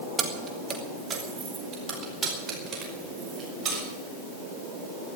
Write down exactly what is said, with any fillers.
(no speech)